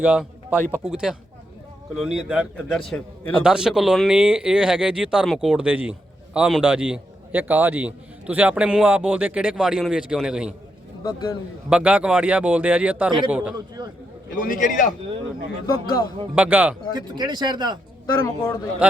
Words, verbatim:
ਭਾਜੀ ਪੱਪੂ ਕਿੱਥੇ ਆ? ਕਲੋਨੀ ਆਦਰਸ਼ ਆਦਰਸ਼ ਕਲੋਨੀ ਇਹ ਹੈਗੇ ਜੀ ਧਰਮਕੋਟ ਦੇ ਜੀ। ਆਹ ਮੁੰਡਾ ਜੀ ਇੱਕ ਆ ਜੀ। ਤੁਸੀਂ ਆਪਣੇ ਮੂੰਹ ਆਪ ਬੋਲਦੇ ਕਿਹੜੇ ਕਵਾੜੀਆਂ ਨੂੰ ਵੇਚ ਕੇ ਆਉਨੇ ਤੁਸੀਂ? ਬੱਗਾ ਨੂੰ। ਬੱਗਾ ਕਵਾੜੀਆ ਬੋਲਦੇ ਆ ਜੀ। ਇਹ ਧਰਮਕੋਟ ਕਲੋਨੀ ਕਿਹੜੀ ਦਾ? ਬੱਗਾ। ਬੱਗਾ ਕਿਹੜੇ ਸ਼ਹਿਰ ਦਾ? ਧਰਮਕੋਟ ਦਾ।